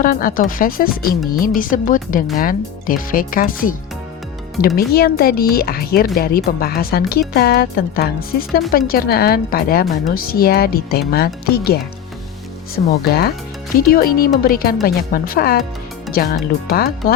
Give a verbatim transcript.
kotoran atau feses ini disebut dengan defekasi. Demikian tadi akhir dari pembahasan kita tentang sistem pencernaan pada manusia di tema tiga. Semoga video ini memberikan banyak manfaat. Jangan lupa like